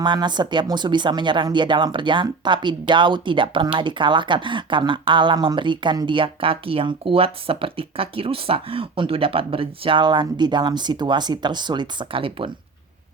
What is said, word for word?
mana setiap musuh bisa menyerang dia dalam perjalanan, tapi Daud tidak pernah dikalahkan karena Allah memberikan dia kaki yang kuat seperti kaki rusa untuk dapat berjalan di dalam situasi tersulit sekalipun.